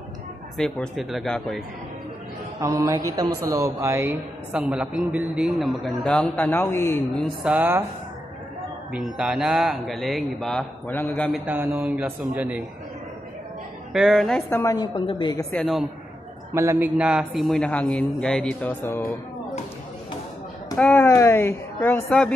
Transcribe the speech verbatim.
Kasi fourth day talaga ako eh. Ang makikita mo sa loob ay isang malaking building na magandang tanawin. Yung sa bintana, ang galing, di ba? Walang gagamit ng anong glass room dyan eh. Pero nice naman yung panggabi kasi ano, malamig na simoy na hangin gaya dito. So, ay, pero ang sabi